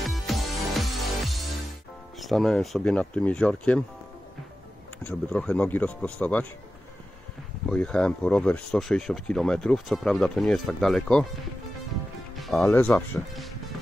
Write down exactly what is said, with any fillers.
Stanąłem sobie nad tym jeziorkiem, żeby trochę nogi rozprostować. Pojechałem po rower sto sześćdziesiąt kilometrów. Co prawda to nie jest tak daleko, ale zawsze